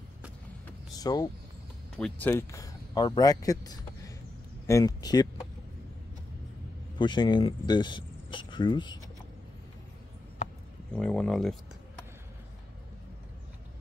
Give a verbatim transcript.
So we take our bracket and keep pushing in these screws. You may want to lift